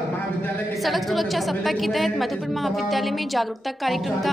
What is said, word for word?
सड़क सुरक्षा सप्ताह के तहत मधुपुर महाविद्यालय में जागरूकता कार्यक्रम का